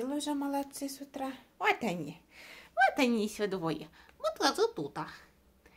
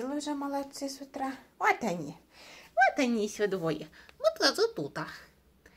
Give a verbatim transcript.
Уже молодцы с утра. Вот они. Вот они все двое. Вот лазу тут.